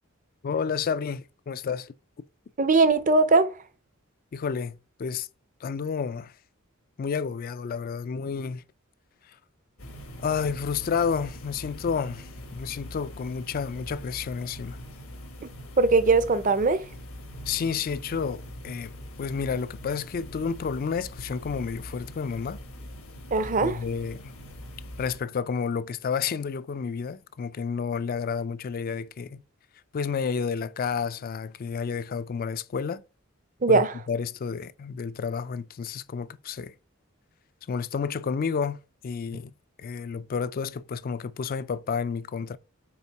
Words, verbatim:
Hola Sabri, ¿cómo estás? Bien, ¿y tú acá? Híjole, pues ando muy agobiado, la verdad, muy, ay, frustrado. Me siento, me siento con mucha, mucha presión encima. ¿Por qué quieres contarme? Sí, sí, de hecho, eh, pues mira, lo que pasa es que tuve un problema, una discusión como medio fuerte con mi mamá Ajá. eh, respecto a como lo que estaba haciendo yo con mi vida, como que no le agrada mucho la idea de que, pues me haya ido de la casa, que haya dejado como la escuela por Ya. intentar esto de, del trabajo, entonces como que pues se se molestó mucho conmigo y eh, lo peor de todo es que pues como que puso a mi papá en mi contra.